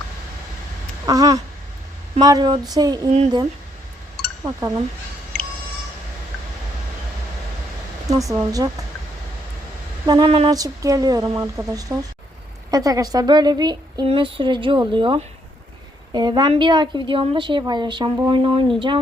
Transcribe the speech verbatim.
Aha. Mario Odyssey'e indim. Bakalım. Nasıl olacak? Ben hemen açıp geliyorum arkadaşlar. Evet arkadaşlar, böyle bir inme süreci oluyor. Ee, ben bir dahaki videomda şey paylaşacağım. Bu oyunu oynayacağım.